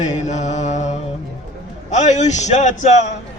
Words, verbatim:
आयुष्याचा